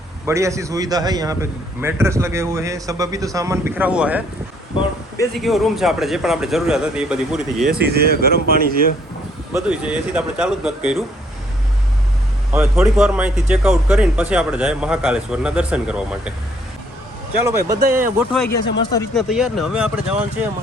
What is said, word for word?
बढ़िया सी सुविधा है। यहाँ पे मैट्रेस लगे हुए हैं, सब अभी तो सामान बिखरा हुआ है પણ બેઝિક એવો રૂમ છે। આપણે જે પણ આપણે જરૂરિયાત હતી એ બધી પૂરી થઈ ગઈ। એસી છે, ગરમ પાણી છે, બધું છે। એસી તો આપણે ચાલુ જ નથી કર્યું। હવે થોડીક વારમાં અહીંથી ચેકઆઉટ કરીને પછી આપણે જાય મહાકાલેશ્વરના દર્શન કરવા માટે। ચાલો ભાઈ, બધા અહીંયા ગોઠવાઈ ગયા છે મસ્ત રીતના તૈયાર ને હવે આપણે જવાનું છે